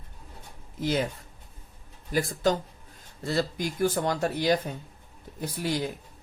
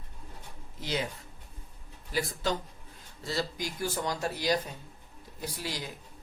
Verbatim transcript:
E F लिख सकता हूँ। जब पी क्यू समांतर ई एफ है तो इसलिए